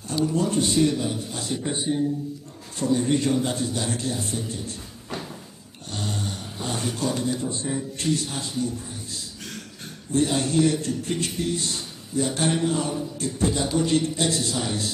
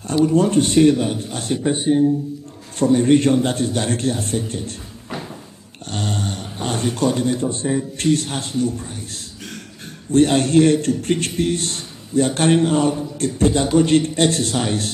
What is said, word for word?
I would want to say that as a person from a region that is directly affected, uh, as the coordinator said, peace has no price. We are here to preach peace. We are carrying out a pedagogic exercise